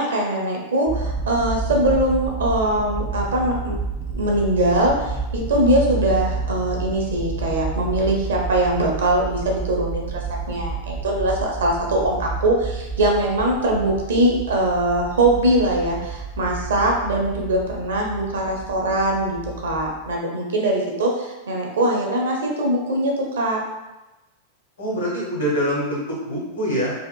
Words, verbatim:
kayak nenekku, eee, sebelum, mmm, apa, me meninggal, itu dia sudah, eee, ini sih, kayak memilih siapa yang bakal bisa diturunin resepnya. Itu adalah sa salah satu om aku yang memang terbukti, eee, hobilah ya, masak dan juga pernah buka restoran gitu, Kak. Nah, da mungkin dari situ nenekku akhirnya ngasih tuh bukunya tuh, Kak. Oh, berarti udah dalam bentuk buku ya?